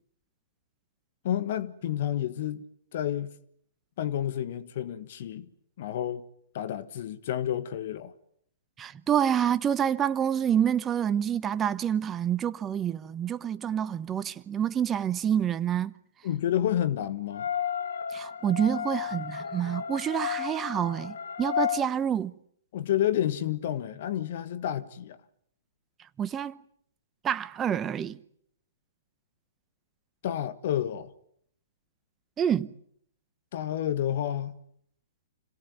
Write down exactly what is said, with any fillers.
哦，那平常也是在办公室里面吹冷气，然后打打字，这样就可以了哦。对啊，就在办公室里面吹冷气、打打键盘就可以了，你就可以赚到很多钱。有没有听起来很吸引人呢？你觉得会很难吗？我觉得会很难吗？我觉得还好诶，你要不要加入？我觉得有点心动哎。啊，你现在是大几啊？我现在大二而已。大二哦。嗯，大二的话。